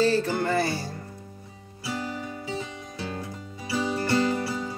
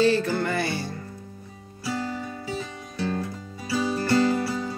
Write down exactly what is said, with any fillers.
take a man.